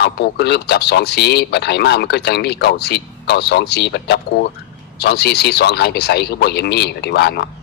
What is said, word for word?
เอาปูก็เริ่มจับสองสีบัดไหมากมันก็จังมีเก่าสีเก่าสองสีบัดจับคู่สองสีสีสองหายไปใส่คือบ่เห็นมีก็ที่ว่าเนาะ